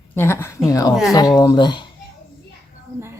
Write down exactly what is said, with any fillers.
เนี่ยฮะเหงื่อออกโซมเลย